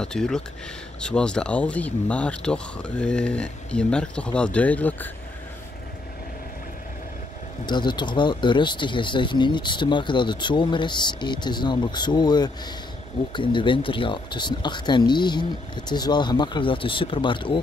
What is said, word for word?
natuurlijk, zoals de Aldi, maar toch, uh, je merkt toch wel duidelijk dat het toch wel rustig is. Dat heeft nu niets te maken dat het zomer is. Het is namelijk zo, uh, ook in de winter, ja, tussen acht en negen, het is wel gemakkelijk dat de supermarkt open